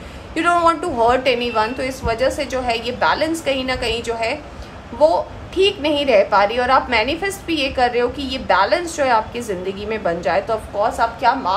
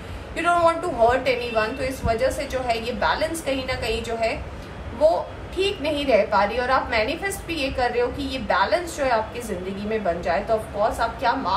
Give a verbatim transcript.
You don't want to hurt anyone, तो इस वजह से जो है ये बैलेंस कहीं ना कहीं जो है वो ठीक नहीं रह पा रही, और आप मैनिफेस्ट भी ये कर रहे हो कि ये बैलेंस जो है आपकी जिंदगी में बन जाए। तो ऑफ कोर्स आप क्या